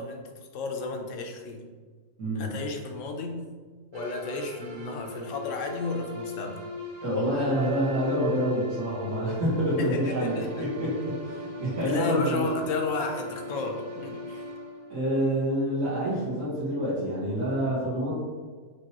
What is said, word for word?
انت تختار زمن تعيش فيه، مم. هتعيش في الماضي ولا تعيش في النا- في الحاضر عادي ولا في المستقبل؟ والله انا انا اجاوب اجاوب بصراحه ما مش عارف لا يا باشا، هو اجاوب. اختيار واحد تختار. أه لا، اعيش في الزمن في دلوقتي يعني، لا في الماضي.